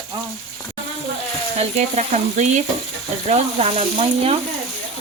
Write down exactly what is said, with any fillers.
اه. فلقيت راح نضيف الرز على الميه